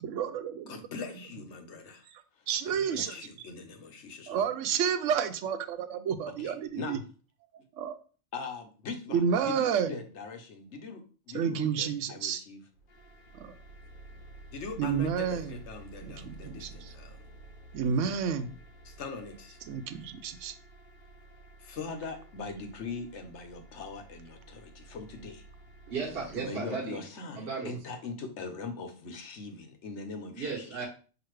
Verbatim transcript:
God bless you, my brother. Jesus. You in the name of Jesus. I receive light. Okay. Now, uh, Bismarck, direction. Did you? Did Thank you, Jesus. I receive. Uh, did you? Amen. The, um, the, the, the, the distance. Uh, Amen. Stand on it. Thank you, Jesus. Father, by decree and by your power and your authority, from today. Yes, sir. Yes, sir. Your son enter into a realm of receiving in the name of Jesus. Yes, I